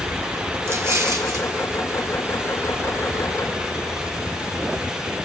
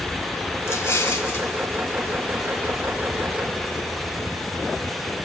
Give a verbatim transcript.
(no speech)